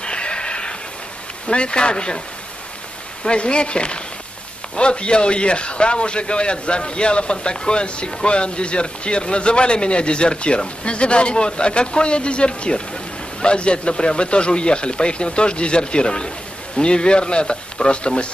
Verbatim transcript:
Ну и как же? Возьмете? Вот я уехал. Там уже говорят, Завьялов, он такой, он сякой, он дезертир. Называли меня дезертиром? Называли. Ну вот, а какой я дезертир? Вас взять, например, вы тоже уехали, по-ихнему тоже дезертировали. Неверно это. Просто мы